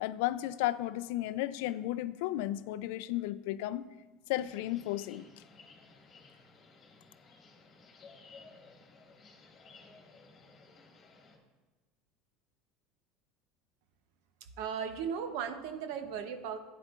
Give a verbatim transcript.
And once you start noticing energy and mood improvements, motivation will become self reinforcing. Uh, you know, one thing that I worry about